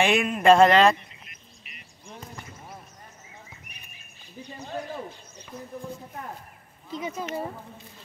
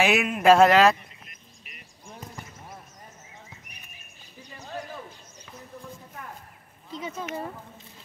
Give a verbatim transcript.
Line দেখা যাক। ঠিক আছে।